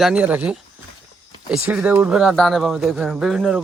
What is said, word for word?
জানিয়ে রাখি এই সিঁড়িতে উঠবে না ডানে বামে দেখবেন বিভিন্ন